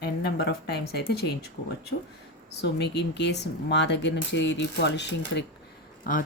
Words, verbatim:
N number of times అయితే చేయించుకోవచ్చు. So మీకు ఇన్ కేస్ మా దగ్గర నుంచి రీపాలిషింగ్